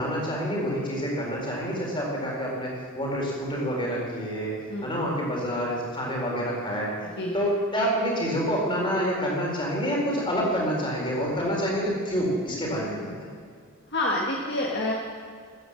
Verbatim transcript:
आना चाहेंगे, वही चीज़ें करना चाहेंगे। जैसे आपने कहा कि आपने वाटर स्कूटर वगैरह किए, है ना? वहाँ के बाज़ार, खाने वगैरह खाए। जी। तो क्या आप ये चीज़ों को अपनाना या करना चाहेंगे या कुछ अलग करना चाहेंगे? और करना चाहेंगे तो क्यों? इसके बारे में भी बताएँ। हाँ, देखिए अ